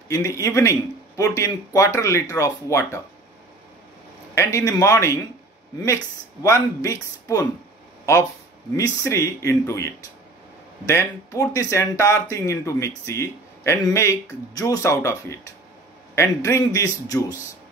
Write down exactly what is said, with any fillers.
In the evening, put in quarter liter of water. And in the morning, mix one big spoon of misri into it. Then put this entire thing into mixie and make juice out of it. And drink this juice.